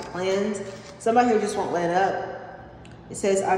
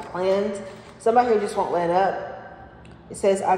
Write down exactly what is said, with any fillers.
cleanse. Some out here just won't let up. It says, I